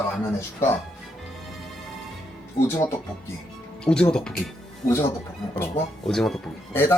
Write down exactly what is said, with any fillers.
라면 해줄까? 오징어 떡볶이. 오징어 떡볶이. 오징어 떡볶이 먹고 싶어? 어, 오징어 떡볶이. 에다